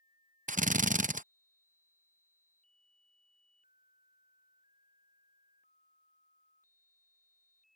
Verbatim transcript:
(no speech)